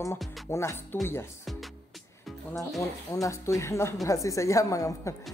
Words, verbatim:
Como unas tuyas. Una, un, unas tuyas, no, así se llaman, amor.